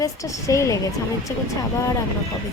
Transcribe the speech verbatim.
টেস্টটা সেই লেগেছে, আমি ইচ্ছে করছে আবার রান্না কবে